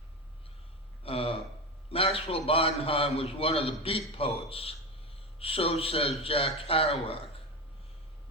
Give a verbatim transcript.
Uh, Maxwell Bodenheim was one of the beat poets, so says Jack Kerouac.